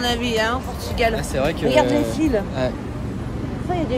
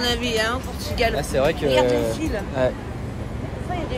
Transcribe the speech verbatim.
mon avis, hein, au Portugal. Ah, c'est vrai que... Regarde le fil. Ouais.